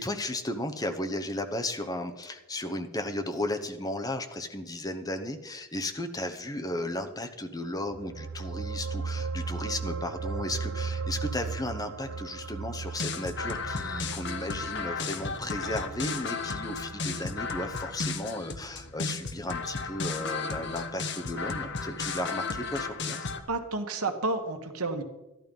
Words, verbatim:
Toi justement qui as voyagé là-bas sur un sur une période relativement large, presque une dizaine d'années, est-ce que tu as vu, heu, l'impact de l'homme ou du touriste ou du tourisme pardon? Est-ce que est-ce que tu as vu un impact justement sur cette nature qui qu'on imagine vraiment préservée, mais qui au fil des années doit forcément, heu heu, subir un petit peu, heu, l'im l'impact de l'homme? Tu tu l'as remarqué toi sur place? Pas tant que ça, pas en tout cas